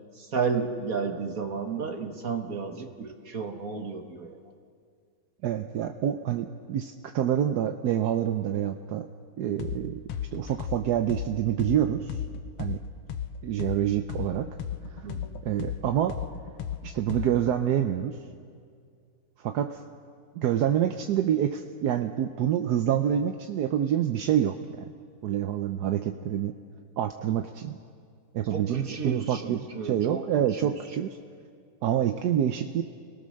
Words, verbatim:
Sel geldiği zaman da insan birazcık ürküyor, ne oluyor diyor yani. Evet, yani o hani biz kıtaların da levhaların da veyahut da e, işte ufak ufak yer değiştirdiğini biliyoruz. Hani jeolojik olarak. E, ama işte bunu gözlemleyemiyoruz. Fakat gözlemlemek için de bir eks, yani bu, bunu hızlandırabilmek için de yapabileceğimiz bir şey yok yani. Bu levhaların hareketlerini arttırmak için Çok yapabileceğimiz en küçüğümüz ufak bir çünkü. şey yok. Çok Evet, çok küçüğüz. küçüğüz. Ama iklim değişikliği